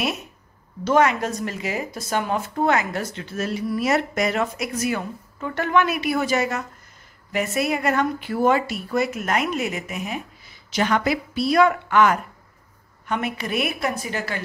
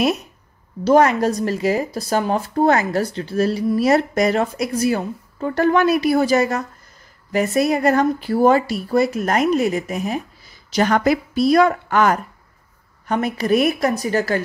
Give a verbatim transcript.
दो एंगल्स मिल गए तो सम of two angles due to the linear pair of axiom total one eighty हो जाएगा। वैसे ही अगर हम Q और T को एक लाइन ले लेते हैं जहाँ पे P और R हम एक रे कंसिडर कर